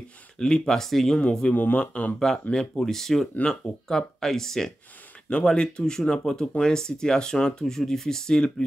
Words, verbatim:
li passé un mauvais moment en bas mais policiers dans au Cap Haïtien. Nous allons toujours dans Port-au-Prince, situation toujours difficile.